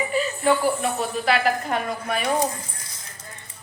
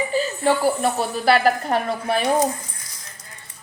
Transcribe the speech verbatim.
नको नको तू ताटात खाल नको मायो.